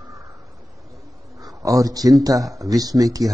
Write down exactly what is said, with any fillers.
और चिंता विस्मय की